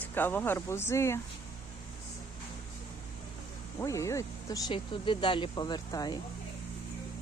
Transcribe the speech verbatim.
Цікаво, гарбузи. Ой-ой-ой, то ще й туди далі повертає.